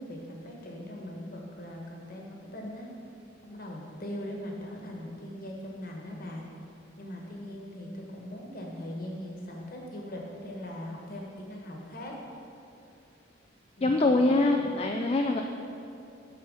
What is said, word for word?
Việc mà phát triển trong lĩnh vực là content marketing á, cũng là mục tiêu để mà trở thành một chuyên gia trong ngành đó bạn. Nhưng mà tuy nhiên thì tôi cũng muốn dành thời gian những sở thích du lịch hay là học thêm kỹ năng nào khác. Giống tôi á, tại tôi thấy là